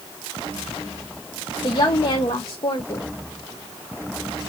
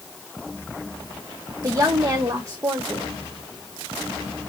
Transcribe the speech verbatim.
The young man laughs scornfully.